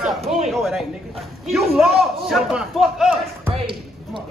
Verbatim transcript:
Stop. No, it ain't, nigga. You lost. Shut the fuck up.